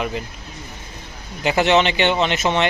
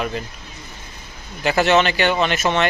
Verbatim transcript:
পারবেন। দেখা যায় অনেকে অনেক সময়